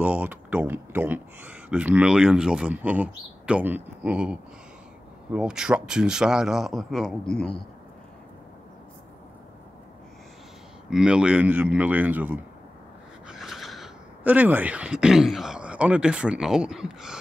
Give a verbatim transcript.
Lord, don't, don't. There's millions of them. Oh, don't. Oh, they're all trapped inside, aren't they? Oh, no. Millions and millions of them. Anyway, on a different note,